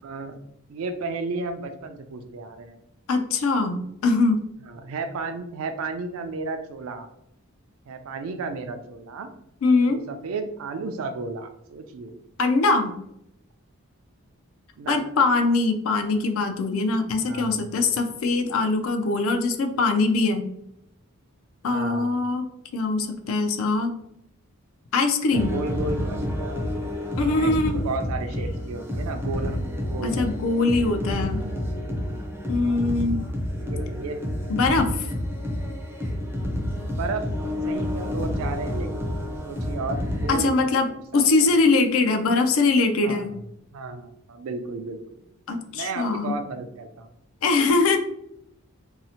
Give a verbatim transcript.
अ, ये पहेली हम बचपन से पूछते आ रहे हैं। अच्छा। हाँ, है पानी है पानी का मेरा चोला। है पानी का मेरा चोला। हम्म। तो सफेद आलू सा गोला। सोचिए। अंडा। ना। पर पानी पानी की बात हो रही है ना, ऐसा क्या हो हाँ। सकता है सफेद आलू का गोला और जिसमें पानी भी है। आ, हाँ। क्या हो सकता है ऐसा। आइसक्रीम। गोल गोल बस। आइसक्रीम तो बहुत सारे शेप्स की होती है ना, गोल गोल अच्छा गोल। गोल ही होता है। हम्म, ये ये बर्फ। बर्फ सही है, दो चार है लेकिन सोचिए और गोल अच्छा मतलब सा। उसी से रिलेटेड है, बर्फ से रिलेटेड हाँ है। हाँ हाँ, बिल्कुल बिल्कुल। मैं अच्छा। आपकी बहुत मदद करता हूँ।